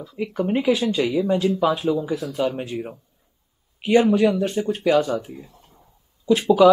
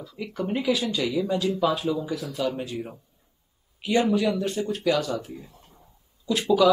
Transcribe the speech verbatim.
एक कम्युनिकेशन चाहिए। मैं जिन पांच लोगों के संसार में जी रहा हूँ कि यार मुझे अंदर से कुछ प्यास आती है, कुछ पुकार